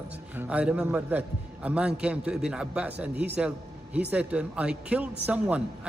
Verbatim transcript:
I remember that a man came to Ibn Abbas and he said, he said to him, I killed someone.